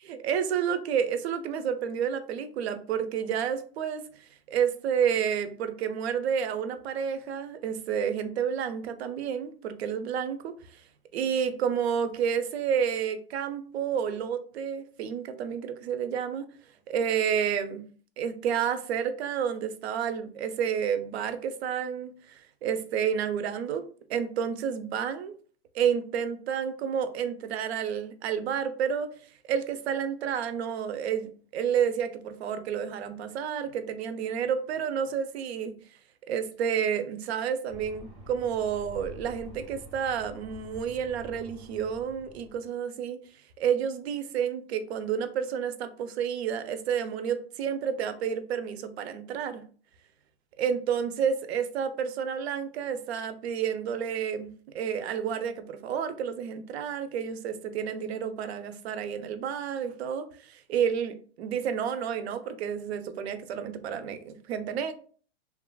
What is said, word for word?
Eso es lo que eso es lo que me sorprendió de la película, porque ya después, este, porque muerde a una pareja, este, gente blanca también, porque él es blanco, y como que ese campo o lote, finca también creo que se le llama, eh, eh, queda cerca de donde estaba el- ese bar que estaban, este, inaugurando. Entonces van e intentan como entrar al, al bar, pero el que está a la entrada, no, él, él le decía que por favor que lo dejaran pasar, que tenían dinero, pero no sé si, este, sabes, también como la gente que está muy en la religión y cosas así, ellos dicen que cuando una persona está poseída, este demonio siempre te va a pedir permiso para entrar. Entonces, esta persona blanca está pidiéndole eh, al guardia que por favor, que los deje entrar, que ellos este, tienen dinero para gastar ahí en el bar y todo. Y él dice no, no y no, porque se suponía que solamente para ne- gente negra.